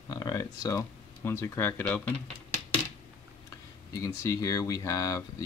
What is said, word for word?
Alright, so once we crack it open, you can see here we have the